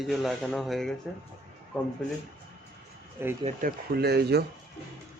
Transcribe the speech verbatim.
এই যে লাগানো হয়ে গেছে কমপ্লিট। এই গেটটা খুলে এই যে